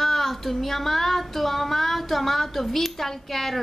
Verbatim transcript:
Amato, mi amato, amato, amato, Vital Carol.